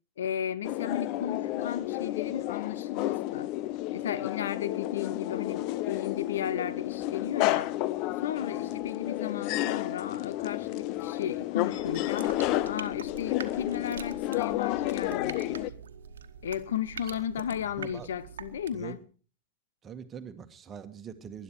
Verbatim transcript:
Eee, mesela, hani, korkulan şeylerin anlaşılması, mesela ileride dediğin gibi, hani, beyinde bir yerlerde işleniyor ya, sonra, işte, belli bir zaman sonra, eee, karşıdaki kişi konuşunca, "A, işte, bu kelimeler ben sayamam." Yani, eee, konuşmalarını daha iyi anlayacaksın, değil Yok. mi? Tabii, tabii. Bak sadece televizyon